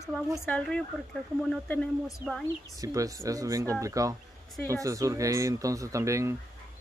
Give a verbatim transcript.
Vamos al río porque como no tenemos baño. Sí, pues sí, eso es bien complicado. Sí, entonces surge es. ahí entonces también